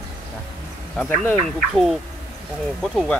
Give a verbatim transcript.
สามแสนหนึ่งถูกถูกโอ้โหก็ถูกอ่ะ